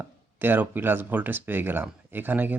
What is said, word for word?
তেরো plus voltage পেয়ে গেলাম। এখানে